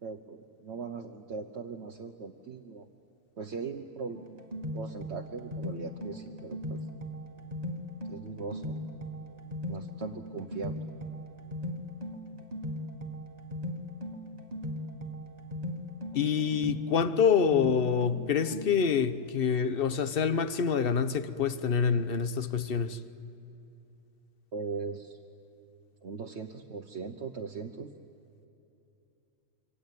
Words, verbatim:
pero pues, no van a interactuar demasiado contigo. Pues sí hay un pro- porcentaje de probabilidad que sí, pero pues es dudoso, no es tanto confiable. ¿Y cuánto crees que, que, o sea, sea el máximo de ganancia que puedes tener en, en estas cuestiones? Pues un doscientos por ciento, trescientos.